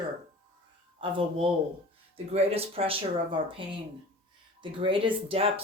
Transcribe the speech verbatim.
of a woe, the greatest pressure of our pain, the greatest depth